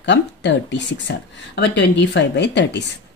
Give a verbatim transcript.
Come thirty six ആണ്. അപ്പോൾ twenty five by thirty six